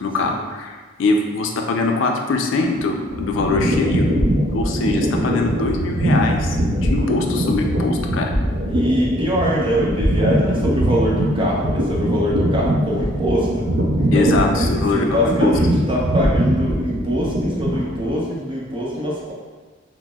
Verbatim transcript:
no carro. E você está pagando quatro por cento do valor cheio, ou seja, você está pagando dois mil reais de imposto sobre imposto, cara. E pior, né? O I P V A não é sobre o valor do carro, é sobre o valor do carro com imposto. Exato, sobre o valor do carro com imposto. Você está pagando imposto em cima do imposto, do imposto nós